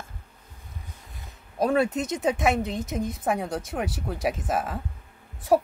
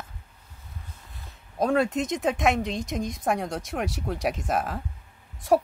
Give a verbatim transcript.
오늘 디지털 타임즈 이천이십사 년도 칠월 십구일자 기사. 속